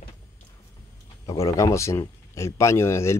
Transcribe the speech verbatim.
Lo colocamos en el paño del